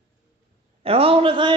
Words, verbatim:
And all the things